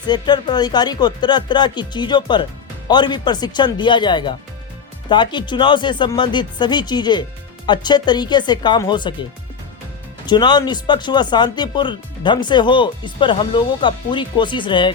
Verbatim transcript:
Sector पदाधिकारी को तरह तरह की चीज़ों पर और भी प्रशिक्षण दिया जाएगा ताकि चुनाव से संबंधित सभी चीज़ें अच्छे तरीके से काम हो सके। चुनाव निष्पक्ष व शांतिपूर्ण ढंग से हो, इस पर हम लोगों का पूरी कोशिश रहेगी।